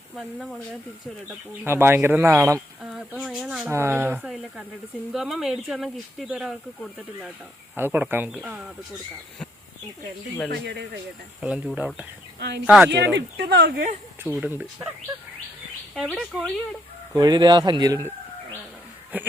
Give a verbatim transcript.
വന്ന മുളക് തിരിച്ചു കേട്ടോ. ഭയങ്കര നാണം. ഇപ്പൊ ഭയങ്കര നാണം കണ്ടിട്ട്. സിന്ധുവമ്മ മേടിച്ചു തന്ന ഗിഫ്റ്റ് ഇതുവരെ അവർക്ക് കൊടുത്തിട്ടില്ല കേട്ടോ. അത് കൊടുക്കാം നമുക്ക്. ആ അത് കൊടുക്കാം. വെള്ളം ചൂടാവട്ടെ. ഇട്ട് നോക്ക്, ചൂടുണ്ട്. എവിടെ കോഴി? കോഴി ആ സഞ്ചിയിലുണ്ട്.